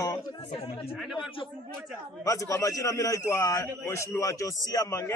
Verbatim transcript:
Basi kwa majina mimi naitwa Mheshimiwa Josia Mange.